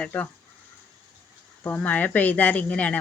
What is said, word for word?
കേട്ടോ. അപ്പോൾ മഴ പെയ്താൽ ഇങ്ങനെയാണ്.